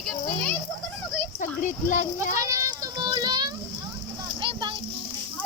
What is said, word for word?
Saglit lang niya. Baka na tumulong. Ay, bangit mo.